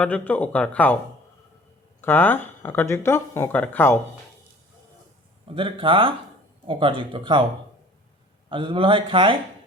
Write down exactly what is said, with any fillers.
আকারযুক্ত ওকার খাও, খা আকারযুক্ত ওকার খাও, ওদের খা ওকারযুক্ত খাও। আর যদি বলা হয় খায়